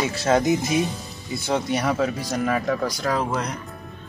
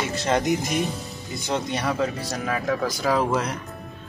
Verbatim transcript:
एक शादी थी, इस वक्त यहाँ पर भी सन्नाटा पसरा हुआ है।